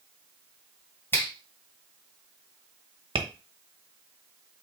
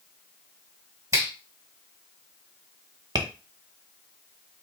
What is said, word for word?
(no speech)